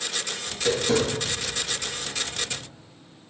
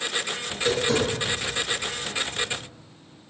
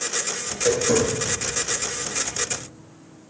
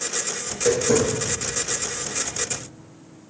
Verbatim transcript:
(no speech)